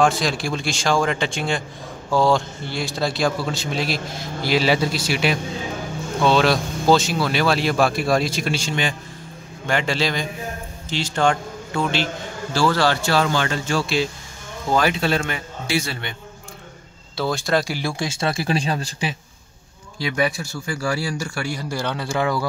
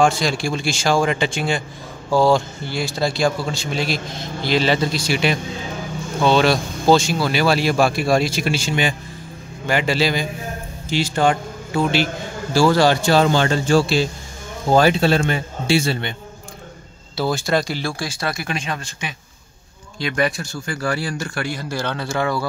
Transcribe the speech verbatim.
आठ से हल्की फुल्की शावर है, टचिंग है और ये इस तरह की आपको कंडीशन मिलेगी। ये लेदर की सीटें और पॉशिंग होने वाली है। बाकी गाड़ी अच्छी कंडीशन में है, मैट डले हुए। की स्टार्ट टू डी दो हज़ार चार मॉडल जो कि वाइट कलर में डीजल में। तो इस तरह की लुक, इस तरह की कंडीशन आप देख सकते हैं। ये बैक साइड सोफे, गाड़ी अंदर खड़ी, अंधेरा नज़र आ रहा होगा।